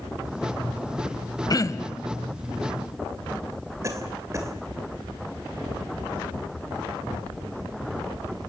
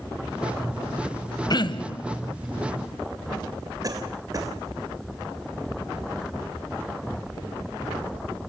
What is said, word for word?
(no speech)